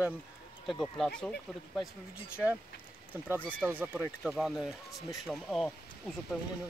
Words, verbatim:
tego placu, który tu Państwo widzicie. Ten plac został zaprojektowany z myślą o uzupełnieniu